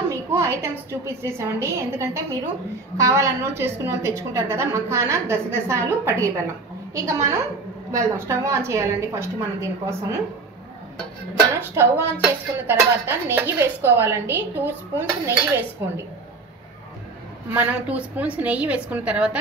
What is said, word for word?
మీకు ఐటమ్స్ చూపించేసామండి, ఎందుకంటే మీరు కావాలన్న వాళ్ళు చేసుకున్న వాళ్ళు తెచ్చుకుంటారు కదా. మఖానా, గసగసాలు, పటికి బెల్లం. ఇంకా మనం వెళ్దాం. స్టవ్ ఆన్ చేయాలండి ఫస్ట్. మనం దీనికోసం మనం స్టవ్ ఆన్ చేసుకున్న తర్వాత నెయ్యి వేసుకోవాలండి. టూ స్పూన్స్ నెయ్యి వేసుకోండి. మనం టూ స్పూన్స్ నెయ్యి వేసుకున్న తర్వాత